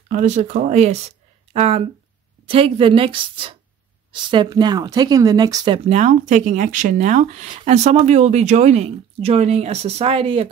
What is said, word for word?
what is it called? Yes. Um, take the next step now. Taking the next step now, taking action now. And some of you will be joining, joining a society, a